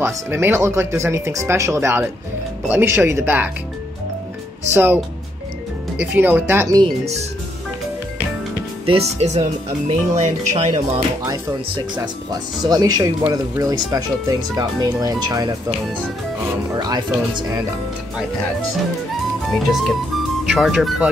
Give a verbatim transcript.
Plus, and it may not look like there's anything special about it, but let me show you the back. So, if you know what that means, this is a, a mainland China model iPhone six S Plus. So let me show you one of the really special things about mainland China phones, um, or iPhones and iPads. Let me just get charger plug.